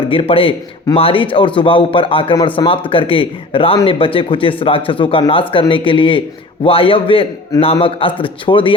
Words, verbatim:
गिर पड़े। मारीच और सुबाहु पर आक्रमण समाप्त करके राम ने बचे खुचे राक्षसों का नाश करने के लिए वायव्य नामक अस्त्र छोड़ दिया।